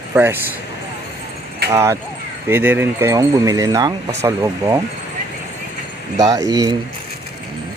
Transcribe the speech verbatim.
fresh. At pwede rin kayong bumili ng pasalubong, daing,